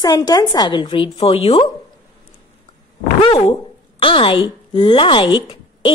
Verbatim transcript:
sentence I will read for you. Who I like